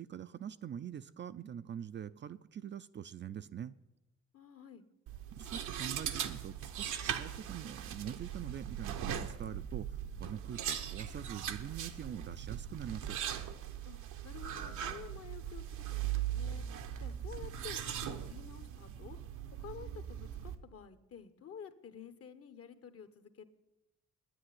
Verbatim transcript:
追加で話してもいいですかみたいな感じで軽く切り出すと自然ですね。あ、はい。さっき考えてみると少し違うことに思いついたのでみたいなことを伝えると場の空気を壊さず自分の意見を出しやすくなります。あ、なるほど。そういう前置きをするといいんですね。こうやって言い直した後、他の人とぶつかった場合ってどうやって冷静にやり取りを続け